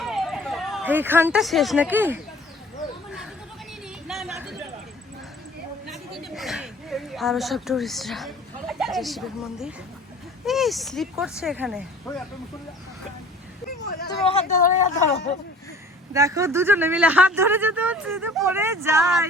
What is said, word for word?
এইখানটা শেষ নাকি? আরো সব টুরিস্টরা। শিবের মন্দির এই স্লিপ করছে এখানে। তুমি হাত ধরে ধরো, দেখো দুজনে মিলে হাত ধরে যেতে হচ্ছে, যদি পড়ে যায়।